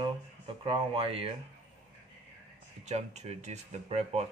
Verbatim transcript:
The crown wire, jump to this the breadboard.